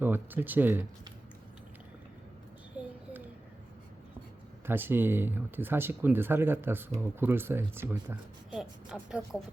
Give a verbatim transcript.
또 칠칠. 다시 어떻게 사십구인데 살을 갖다 써. 구를 써야지 거기다. 네, 앞에 거부터.